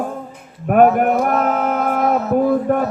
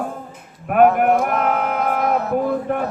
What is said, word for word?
Bhagwa Buddha